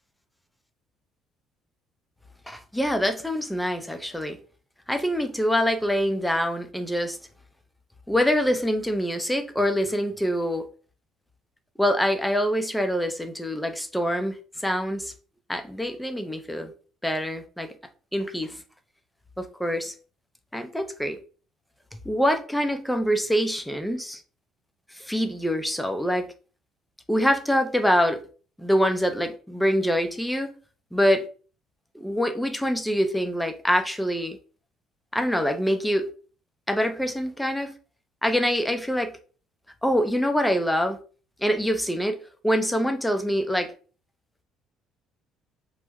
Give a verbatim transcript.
Yeah, that sounds nice actually. I think me too. I like laying down and just whether listening to music or listening to, well, I, I always try to listen to like storm sounds. Uh, they, they make me feel better, like in peace, of course. Uh, that's great. What kind of conversations feed your soul? Like, we have talked about the ones that like bring joy to you, but wh- which ones do you think like actually, I don't know, like make you a better person, kind of? Again, I, I feel like, oh, you know what I love? And you've seen it. When someone tells me, like,